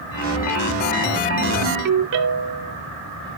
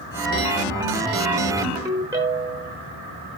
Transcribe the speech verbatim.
(no speech)